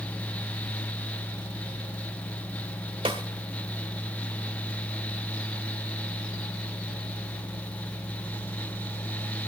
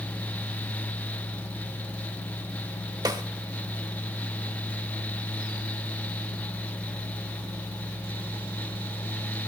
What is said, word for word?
(no speech)